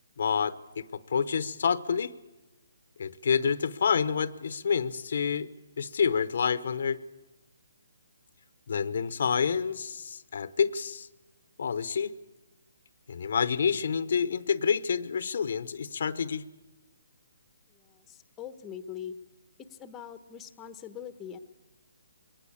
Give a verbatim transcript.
But if approached thoughtfully, it could redefine what it means to steward life on Earth, blending science, ethics, policy, and imagination into integrated resilience strategy. Yes, ultimately, it's about responsibility